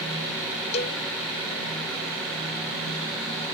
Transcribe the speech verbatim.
(no speech)